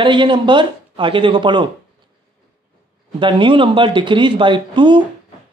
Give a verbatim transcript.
अरे ये नंबर आगे देखो, पढ़ो, the new number decrease by two